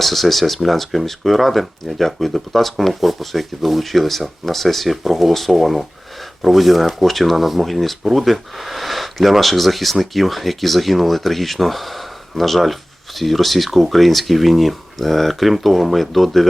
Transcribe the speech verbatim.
Сесія Смілянської міської ради. Я дякую депутатському корпусу, які долучилися. На сесії проголосовано про виділення коштів на надмогильні споруди для наших захисників, які загинули трагічно, на жаль, в цій російсько-українській війні. Крім того, ми до дев'ятого